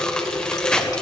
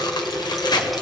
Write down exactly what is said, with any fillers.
(no speech)